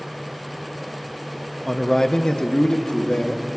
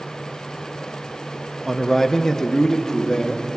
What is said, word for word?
On arriving at the Rue de Prouvaire,